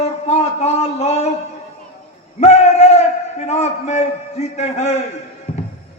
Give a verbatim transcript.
पाताल लोक मेरे पिनाक में जीते हैं।